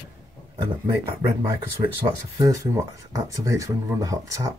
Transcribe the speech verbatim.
and make that red micro switch. So that's the first thing what activates when you run the hot tap.